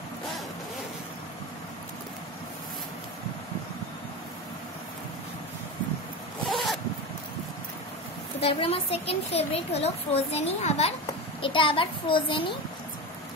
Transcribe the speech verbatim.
তারপরে আমার second favourite হলো ফ্রোজেনই, আবার এটা আবার ফ্রোজেনই